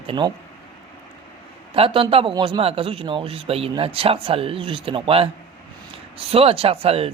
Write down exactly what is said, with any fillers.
tenok ta ton ta bok ngos ma ka su chino jus bayin na chak sal jus tenok wa so chak sal